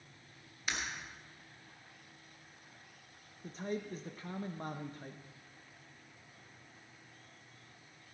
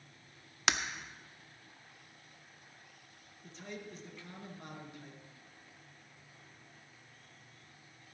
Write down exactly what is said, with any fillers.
The type is the common modern type.